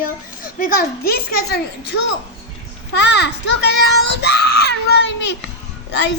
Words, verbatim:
because these kids are too fast. Look at all of them running me. Guys,